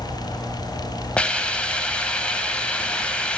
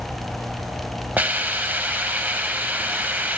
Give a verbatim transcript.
(no speech)